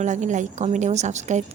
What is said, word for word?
লাগে like comment এবং subscribe